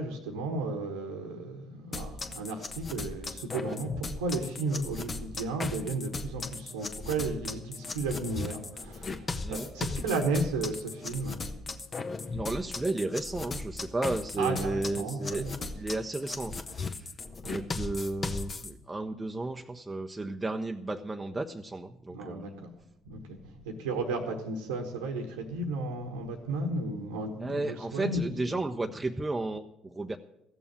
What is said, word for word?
Justement, euh, un article se demandant pourquoi les films hollywoodiens deviennent de plus en plus sombres, pourquoi ils n'utilisent plus la lumière. C'est quelle année ce, ce film? Alors là, celui-là, il est récent, hein. Je sais pas, c'est, ah, c'est, c'est, il est assez récent. Il est de un ou deux ans, je pense. C'est le dernier Batman en date, il me semble. Donc, ah, euh... d'accord. Okay. Et puis Robert Pattinson, ça va, il est crédible en, en Batman ou en... Eh, en fait, déjà, on le voit très peu en Robert